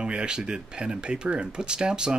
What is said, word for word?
We actually did pen and paper and put stamps on